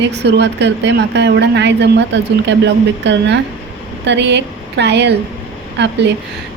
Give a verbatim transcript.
एक सुरुवात करते. म्हाका एवढा नाही जमत अजून काय ब्लॉग बिग करणार, तरी एक ट्रायल आपले